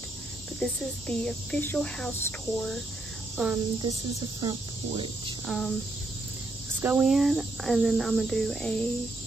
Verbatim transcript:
But this is the official house tour. Um, this is the front porch. Um, let's go in, and then I'm gonna do a